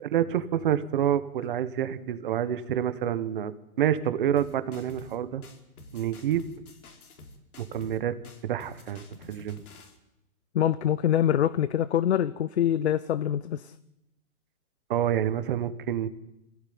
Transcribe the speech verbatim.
لا تشوف مثلا اشتراك، واللي عايز يحجز او عايز يشتري مثلا. ماشي، طب ايه رايك بعد ما نعمل الحوار ده نجيب مكملات نبيعها يعني في الجيم؟ ممكن ممكن نعمل ركن كده كورنر يكون فيه اللي هي السبلمنتس بس. اه يعني مثلا ممكن